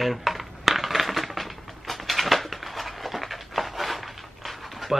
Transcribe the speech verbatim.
But